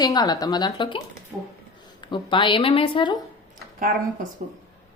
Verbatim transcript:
ఏం కావాలమ్మా దాంట్లోకి? ఉప్పు. ఉప్పా? ఏమేమి వేసారు? కారం, పసుపు.